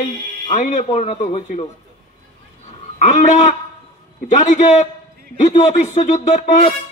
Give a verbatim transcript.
আইনে পরিণত হয়েছিল। আমরা জানি যে দ্বিতীয় বিশ্বযুদ্ধের পর